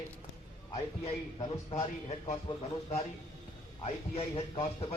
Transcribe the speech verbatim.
ITI Dhanushdhari head constable Dhanushdhari ITI head constable